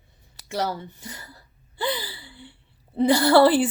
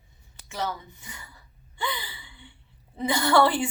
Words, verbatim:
Clown. Now he's